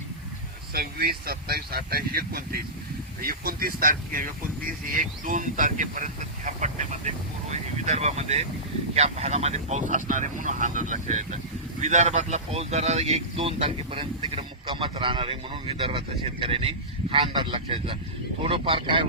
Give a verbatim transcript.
सव्वीस सत्तावीस अठ्ठावीस एकोणतीस एकोणतीस तारखे एकोणतीस एक दोन तारखेपर्यंत ह्या पट्ट्यामध्ये पूर्व विदर्भामध्ये ह्या भागामध्ये पाऊस असणार आहे म्हणून हा अंदाज लक्षात येतात. विदर्भातला पाऊस जरा एक दोन तारखेपर्यंत तिकडे मुक्कामाच राहणार आहे म्हणून विदर्भाच्या शेतकऱ्यांनी हा अंदाज लक्षात येतात. थोडंफार काय